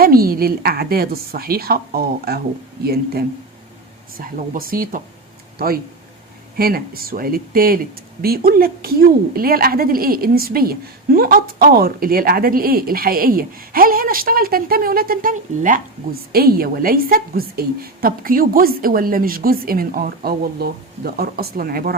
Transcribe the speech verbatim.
ينتمي للأعداد الصحيحة. اه اهو ينتمي، سهلة وبسيطة. طيب هنا السؤال الثالث بيقول لك كيو اللي هي الأعداد الايه النسبية، نقط ار اللي هي الأعداد الايه الحقيقية، هل هنا اشتغل تنتمي ولا تنتمي؟ لا، جزئية وليست جزئية. طب كيو جزء ولا مش جزء من ار؟ اه والله ده ار أصلا عبارة